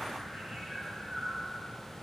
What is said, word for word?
(no speech)